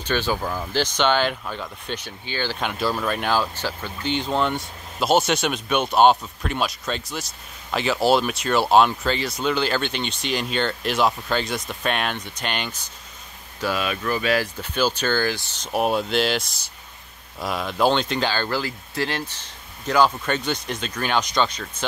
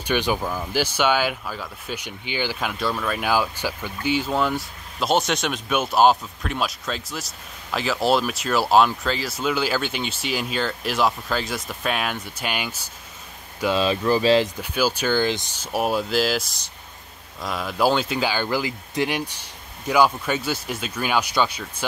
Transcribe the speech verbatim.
filters over on this side. I got the fish in here. They're kind of dormant right now, except for these ones. The whole system is built off of pretty much Craigslist. I get all the material on Craigslist. Literally everything you see in here is off of Craigslist. The fans, the tanks, the grow beds, the filters, all of this. Uh, the only thing that I really didn't get off of Craigslist is the greenhouse structure itself.